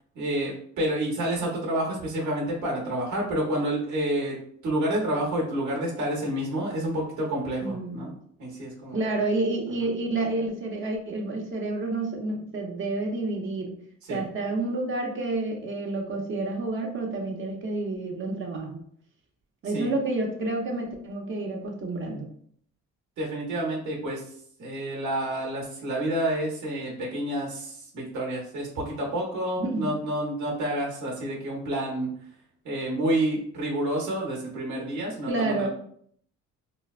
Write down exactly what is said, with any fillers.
eh, pero y sales a otro trabajo específicamente para trabajar, pero cuando el, eh, tu lugar de trabajo y tu lugar de estar es el mismo, es un poquito complejo, ¿no? Y sí es como... Claro, y, y, y la- el, cere- el, el cerebro no se, no se debe dividir. O sea, Sí, está en un lugar que eh, lo consideras hogar, pero también tienes que dividirlo en trabajo. Eso es lo sí. que yo creo que me tengo que ir acostumbrando. Definitivamente, pues eh, la, las- la vida es eh, pequeñas victorias, es poquito a poco, no, no, no te hagas así de que un plan eh, muy riguroso desde el primer día, sino tómatelo. Claro,